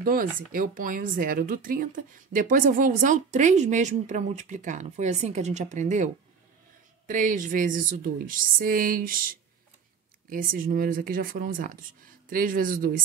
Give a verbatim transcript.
doze, eu ponho zero do trinta, depois eu vou usar o três mesmo para multiplicar. Não foi assim que a gente aprendeu? três vezes o dois, seis. Esses números aqui já foram usados. três vezes o dois,